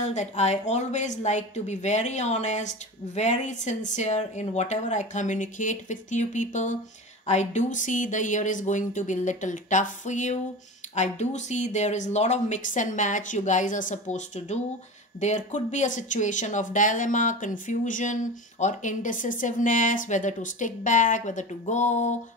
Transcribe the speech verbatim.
that I always like to be very honest, very sincere in whatever I communicate with you people. I do see the year is going to be little tough for you. I do see there is a lot of mix and match you guys are supposed to do. There could be a situation of dilemma, confusion, or indecisiveness, whether to stick back, whether to go,